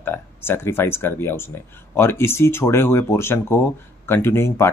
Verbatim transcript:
है, सैक्रिफाइस कर दिया उसने, और इसी छोड़े हुए पोर्शन को कंटिन्यूइंग पार्ट